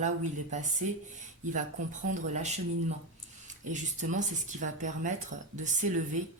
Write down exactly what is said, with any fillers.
Là où il est passé, il va comprendre l'acheminement. Et justement, c'est ce qui va permettre de s'élever